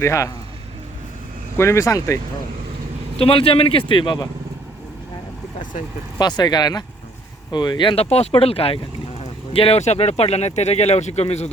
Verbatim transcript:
हा कोणी बी सांगतंय. तुम्हाला जमीन किती आहे बाबा? पाच सहा एकर आहे ना. होय. यंदा पाऊस पडेल काय का? गेल्या वर्षी आपल्याकडे पडला नाही, त्याच्या गेल्या वर्षी कमीच होतं.